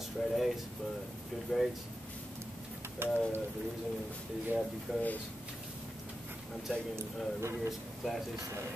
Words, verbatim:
Straight A's, but good grades. Uh, the reason is that because I'm taking uh, rigorous classes.